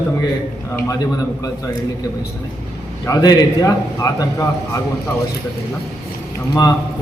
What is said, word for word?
ತಮಗೆ ಮಾಧ್ಯಮದ ಮುಖಾಂತರ ಹೇಳಲಿಕ್ಕೆ ಬಯಸ್ತೇನೆ, ಯಾವುದೇ ರೀತಿಯ ಆತಂಕ ಆಗುವಂಥ ಅವಶ್ಯಕತೆ ಇಲ್ಲ. ನಮ್ಮ